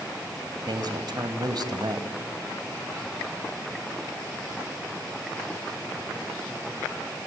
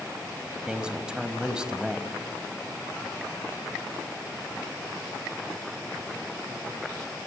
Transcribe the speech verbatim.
Okay, so turn loose the leg.